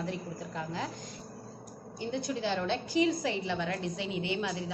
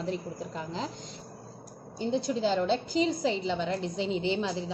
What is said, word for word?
மாதிரி கொடுத்துருக்காங்க. இந்த சுடிதாரோட கீழ் சைடில் வர டிசைன் இதே மாதிரி தான்.